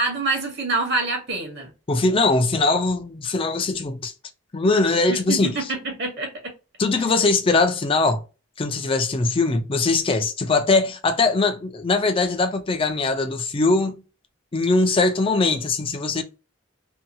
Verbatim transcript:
Mas o final vale a pena. O fi- não, o final, o final você, tipo, mano, é tipo assim, tudo que você esperar do final, quando você estiver assistindo o filme, você esquece. Tipo, até, até, mano, na verdade, dá pra pegar a meada do filme em um certo momento, assim, se você